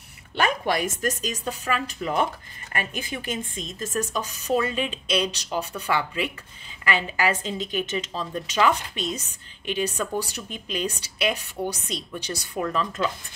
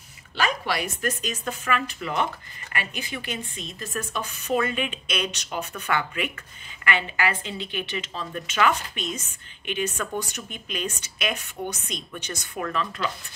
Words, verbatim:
Likewise, this is the front block, and if you can see, this is a folded edge of the fabric, and as indicated on the draft piece, it is supposed to be placed F O C, which is fold on cloth.